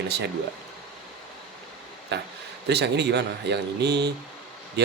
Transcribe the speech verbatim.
minusnya dua. Nah terus yang ini gimana? Yang ini